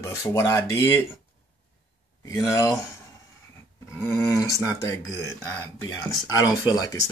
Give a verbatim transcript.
But for what I did, you know, mm, it's not that good. I'll be honest. I don't feel like it's